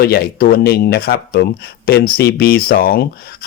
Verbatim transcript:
ตัวใหญ่ตัวหนึ่งนะครับผมเป็น ซี บี สอง